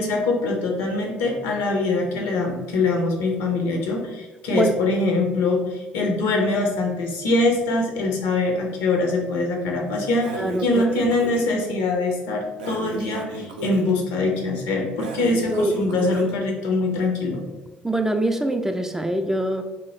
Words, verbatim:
se acopló totalmente a la vida que le dam que le damos mi familia y yo, que es, Bueno. por ejemplo, él duerme bastantes siestas, él sabe a qué hora se puede sacar a pasear y él no tiene necesidad de estar todo el día en busca de qué hacer, porque se acostumbra a ser un perrito muy tranquilo. Bueno, a mí eso me interesa, ¿eh? Yo